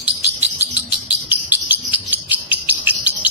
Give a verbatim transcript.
(no speech)